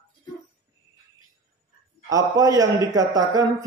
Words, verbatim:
Apa yang dikatakan